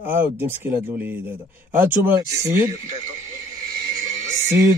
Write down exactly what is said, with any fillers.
اه ودي مسكين هاد الوليد هذا. ها انتوما السيد السيد